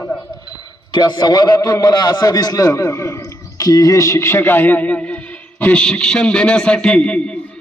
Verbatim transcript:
त्या संवादातून मला असं दिसलं की हे शिक्षक आहेत, हे शिक्षण देण्यासाठी